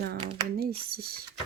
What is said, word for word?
On va venir ici.